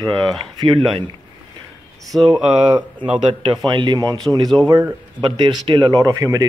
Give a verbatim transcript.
uh, fuel line. So uh, now that uh, finally monsoon is over, but there's still a lot of humidity